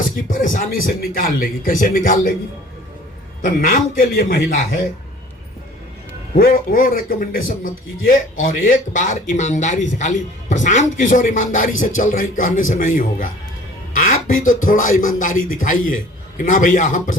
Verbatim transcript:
इसकी परेशानी से निकाल लेगी। कैसे निकाल लेगी? तो नाम के लिए महिला है, वो वो रिकमेंडेशन मत कीजिए। और एक बार ईमानदारी से, खाली प्रशांत किशोर ईमानदारी से चल रही कहने से नहीं होगा, आप भी तो थोड़ा ईमानदारी दिखाइए कि ना भैया हम